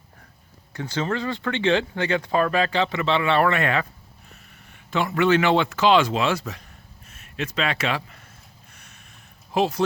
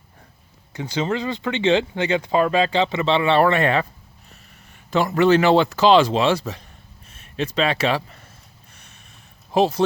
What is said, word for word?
Consumers was pretty good. They got the power back up in about an hour and a half. Don't really know what the cause was, but it's back up. Hopefully